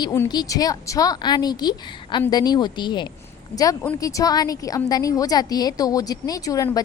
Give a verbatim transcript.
उनकी छः छः आने की आमदनी होती है। जब उनकी छः आने की आमदनी हो जाती है तो वो जितने चूरन